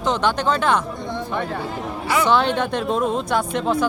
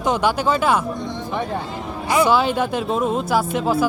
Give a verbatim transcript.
তো দাঁতে কয়টা? ছয় দাঁতের গরু চাচ্ছে পঁচাত্তর